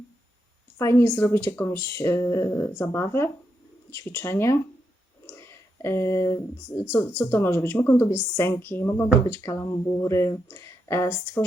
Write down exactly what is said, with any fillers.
Fajnie zrobić jakąś y, zabawę, ćwiczenie. Y, co, co to może być? Mogą to być scenki, mogą to być kalambury, y, stworzyć